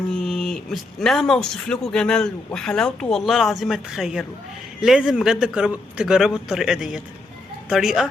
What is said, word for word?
يعني مهما اوصف لكم جمال وحلاوته والله العظيم ما تتخيلوا. لازم بجد تجربوا الطريقه ديت، طريقه